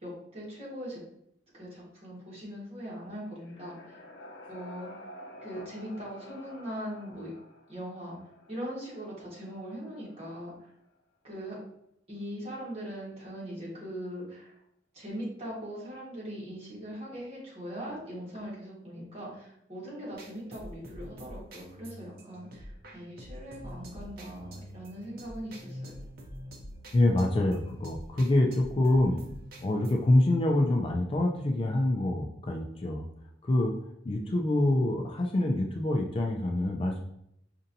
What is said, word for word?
역대 최고의 제 그 작품 보시면 후회 안 할 겁니다. 뭐 그 재밌다고 소문난 뭐 영화 이런 식으로 다 제목을 해 놓으니까 그 이 사람들은 당연히 이제 그 재밌다고 사람들이 인식을 하게 해 줘야 영상을 계속 보니까 모든 게 다 재밌다고 리뷰를 하더라고요. 그래서 약간 '아 이게 신뢰가 안 간다.'라는 생각은 있었어요. 예 맞아요 그거. 그게 쪼끔 어 이렇게 공신력을 좀 많이 떨어뜨리게 하는 거가 있죠. 그 유튜브 하시는 유튜버 입장에서는 말씀